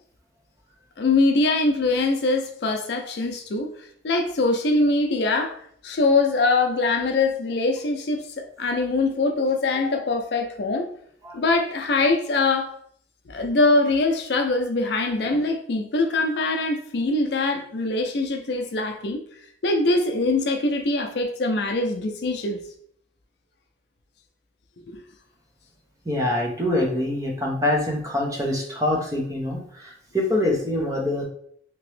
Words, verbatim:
Media influences perceptions too. Like social media shows uh, glamorous relationships, honeymoon photos, and the perfect home, but hides uh, the real struggles behind them. Like people compare and feel that relationships is lacking. Like this insecurity affects the marriage decisions. Yeah, I do agree. A comparison culture is toxic, you know. People assume other